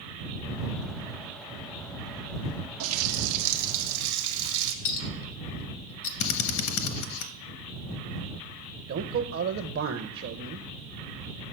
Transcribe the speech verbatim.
Don't go out of the barn, children.